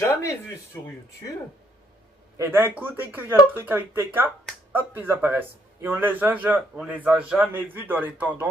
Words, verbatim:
jamais vu sur YouTube. Et d'un coup, dès qu'il y a un truc avec T K, hop, ils apparaissent. Et on les a, on les a jamais vus dans les tendances.